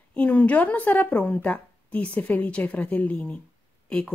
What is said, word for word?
In un giorno sarà pronta, disse Felice ai fratellini. E